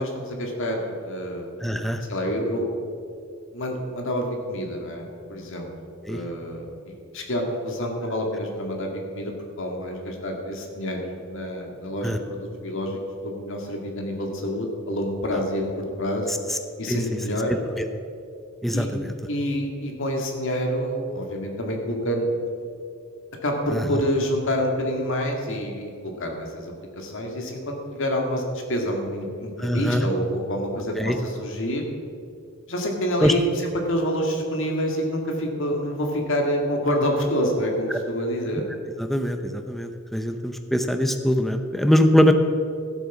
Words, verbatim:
estamos a gastar, eh, Aham, sei lá, eu eu man mandava vir comida, não é, por exemplo, sim. eh, e cheguei à conclusão que não vale a pena estar a mandar vir comida, porque vale mais gastar esse dinheiro na na loja Hã. de produtos biológicos, dou melhor serviço a nível de saúde, a longo prazo e a curto prazo, e Sim, sim, sinto sim, melhor. sem dúvida. E Exatamente. e e com esse dinheiro, obviamente, também colocando acabo por por, Aham, eh, juntar um bocadinho mais e colocar nessas aplicações, e assim quando tiver alguma despesa im aham, imprevista ou ou alguma coisa que ok. possa surgir, já sei que tenho Pois, ali sempre aqueles valores disponíveis e que nunca fico não vou ficar, eh, com a corda ao pescoço, não é, como costuma dizer. exatamente, exatamente, exatamente. A gente temos que pensar nisso tudo, não é? Porque mas o problema